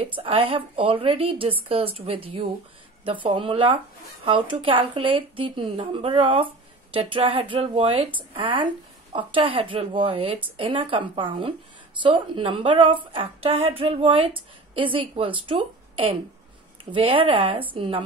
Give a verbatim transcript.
I have already discussed with you the formula, how to calculate the number of tetrahedral voids and octahedral voids in a compound. So number of octahedral voids is equals to n, whereas number